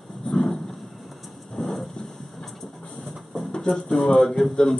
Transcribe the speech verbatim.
Just to uh, give them